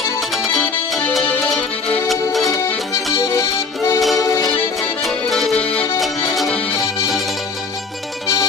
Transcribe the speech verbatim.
(no speech)